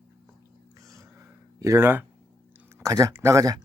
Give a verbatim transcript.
일어나. 가자, 나가자.